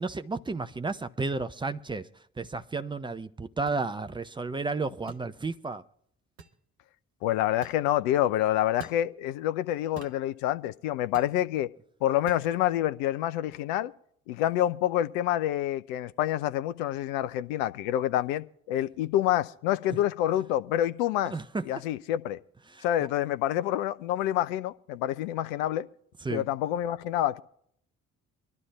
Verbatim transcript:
No sé, ¿vos te imaginás a Pedro Sánchez desafiando a una diputada a resolver algo jugando al FIFA? Pues la verdad es que no, tío, pero la verdad es que es lo que te digo, que te lo he dicho antes, tío. Me parece que por lo menos es más divertido, es más original y cambia un poco el tema de que en España se hace mucho, no sé si en Argentina, que creo que también, el y tú más. No es que tú eres corrupto, pero y tú más. Y así, siempre. ¿Sabes? Entonces me parece, por lo menos, no me lo imagino, me parece inimaginable, sí. Pero tampoco me imaginaba que